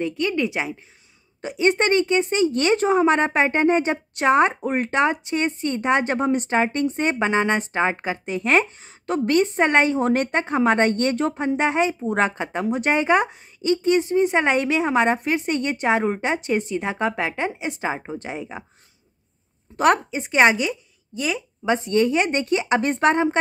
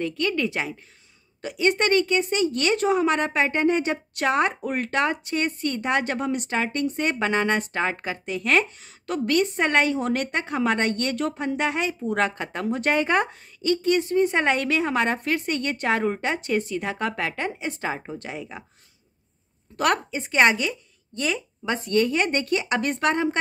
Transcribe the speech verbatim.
देखिए डिजाइन। तो इस तरीके से ये जो हमारा पैटर्न है, जब चार उल्टा छः सीधा जब हम स्टार्टिंग से बनाना स्टार्ट करते हैं तो बीस सिलाई होने तक हमारा ये जो फंदा है पूरा ख़त्म हो जाएगा। इक्कीसवीं सिलाई में हमारा फिर से ये चार उल्टा छः सीधा का पैटर्न स्टार्ट हो जाएगा। तो अब इसके आगे ये बस यही है। देखिए अब इस बार हम